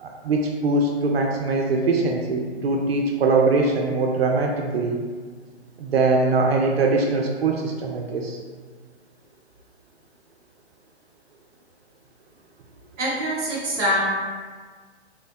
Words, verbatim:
which push to maximize efficiency, to teach collaboration more dramatically than uh, any traditional school system, I guess. Entrance exam